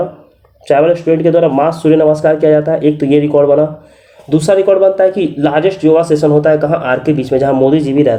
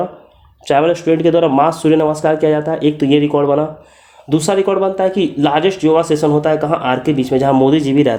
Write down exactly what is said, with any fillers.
Tribal student के द्वारा मास सूर्य नमस्कार किया जाता है। एक तो ये रिकॉर्ड बना। दूसरा रिकॉर्ड बनता है कि लार्जेस्ट योगा सेशन होता है कहाँ, आर के बीच में, जहाँ मोदी जी भी रहते हैं।